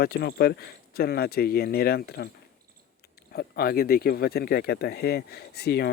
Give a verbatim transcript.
वचनों पर चलना चाहिए निरंतर। और आगे देखिए वचन क्या कहता है, हे सिय्योन